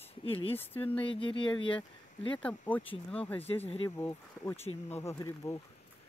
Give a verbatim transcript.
и лиственные деревья. Летом очень много здесь грибов, очень много грибов.